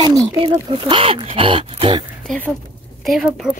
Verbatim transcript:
Annie, they have a purple. they have a they have a purple